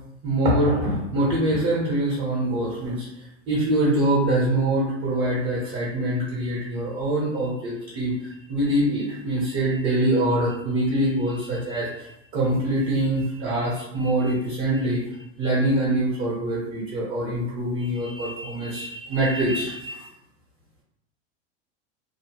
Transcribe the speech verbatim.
more motivation thrills on goals means if your job does not provide the excitement create your own objective within it means set daily or weekly goals such as completing tasks more efficiently learning a new software feature or improving your performance metrics.